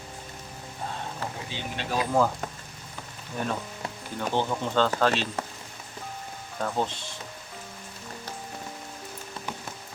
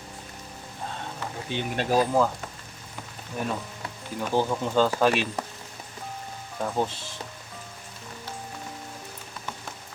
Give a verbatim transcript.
Mabuti yung ginagawa mo ah. Ayan o, tinutusok mo sa saging. Tapos